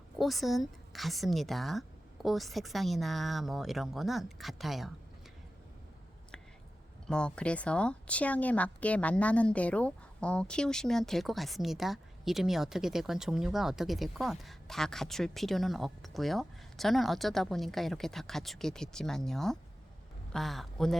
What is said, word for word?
꽃은 같습니다. 꽃 색상이나 뭐 이런 거는 같아요. 뭐 그래서 취향에 맞게 만나는 대로 어, 키우시면 될 것 같습니다. 이름이 어떻게 되건 종류가 어떻게 되건 다 갖출 필요는 없고요. 저는 어쩌다 보니까 이렇게 다 갖추게 됐지만요. 와, 오늘